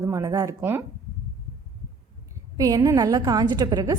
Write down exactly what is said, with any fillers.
போதுமானதாக இருக்கும். இப்போ எண்ணெய் நல்லா காஞ்சிட்ட பிறகு